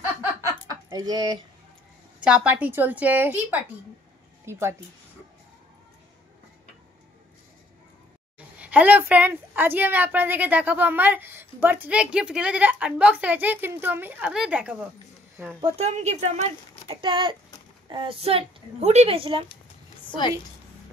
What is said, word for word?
এই যে চা পার্টি চলছে, tea party tea party. Hello friends, আজকে আমি আপনাদেরকে দেখাবো আমার বার্থডে গিফট গুলো যেটা আনবক্স হয়েছে, কিন্তু আমি আপনাদের দেখাবো। প্রথম গিফট আমার একটা সোয়েট হুডি পেয়েছিলাম। সোয়েট